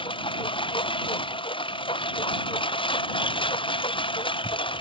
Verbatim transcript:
(no speech)